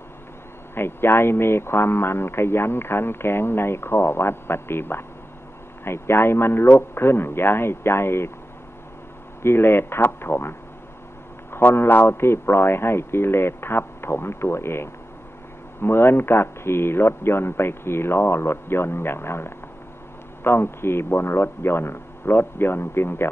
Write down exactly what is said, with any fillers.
ให้ใจมีความมันขยันขันแข็งในข้อวัดปฏิบัติให้ใจมันลุกขึ้นอย่าให้ใจกิเลสทับถมคนเราที่ปล่อยให้กิเลสทับถมตัวเองเหมือนกับขี่รถยนต์ไปขี่ล้อรถยนต์อย่างนั้นแหละต้องขี่บนรถยนต์รถยนต์จึงจะ